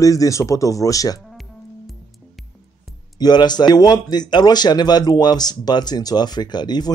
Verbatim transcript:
placed in support of Russia. You understand? They want the, Russia never do one bad thing to Africa. They even